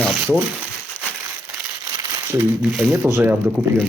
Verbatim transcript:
absurd. Czyli nie to, że ja dokupiłem